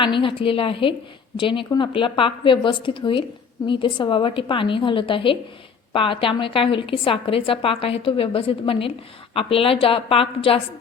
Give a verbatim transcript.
पाणी घातलेलं आहे जेणेकरून आपला पाक व्यवस्थित होईल। मी इथे सव्वा वाटी पाणी घालत आहे पा त्यामुळे काय होईल की साखरेचा पाक आहे तो व्यवस्थित बनेल। आपल्याला जा पाक जास्त